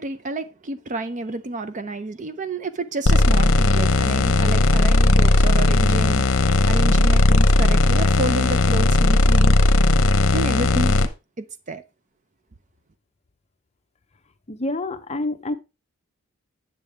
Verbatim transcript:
treat, uh, like keep trying everything organized, even if it's just a small thing like aligning, uh, like aligning books or arranging arranging my things correctly or folding the clothes neatly, then everything it's there. Yeah, and I